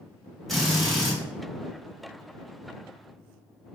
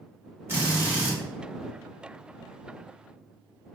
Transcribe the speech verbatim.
(no speech)